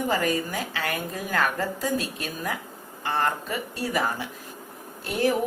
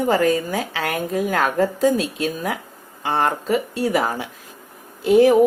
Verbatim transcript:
പറയുന്ന ആംഗിളിനകത്ത് നിൽക്കുന്ന ആർക്ക് ഇതാണ്. A O